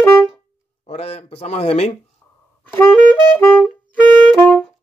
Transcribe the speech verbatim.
Ahora empezamos desde mi.